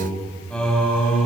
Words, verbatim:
Uh,